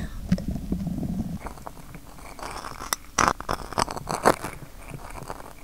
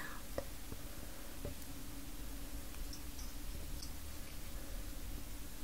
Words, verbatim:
(no speech)